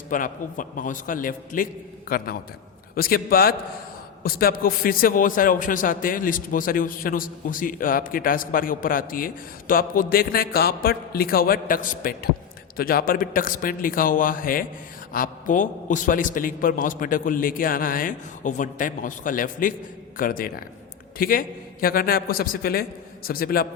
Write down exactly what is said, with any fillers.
इस पर आपको माउस का लेफ्ट क्लिक करना होता है। उसके बाद उस पर आपको फिर से बहुत सारे ऑप्शंस आते हैं, लिस्ट बहुत सारी ऑप्शन उस, उसी आपके टास्क बार के ऊपर आती है। तो आपको देखना है कहाँ पर लिखा हुआ है टक्स पेंट। तो जहाँ पर भी टक्स पेंट लिखा हुआ है आपको उस वाली स्पेलिंग पर माउस पॉइंटर को लेके आना है और वन टाइम माउस का लेफ्ट क्लिक कर देना है। ठीक है, क्या करना है आपको? सबसे पहले सबसे पहले आप